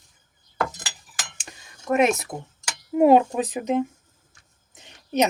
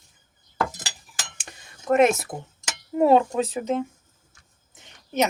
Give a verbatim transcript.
Корейську моркву сюди. Я